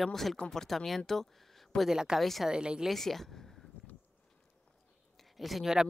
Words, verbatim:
Vemos el comportamiento pues de la cabeza de la iglesia. El Señor